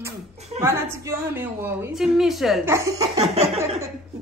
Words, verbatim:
Mana tu kyo me wo oui. Tim Michel.